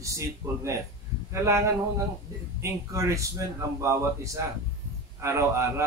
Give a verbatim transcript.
deceitfulness. Kailangan ho ng encouragement ang bawat isa, araw-araw.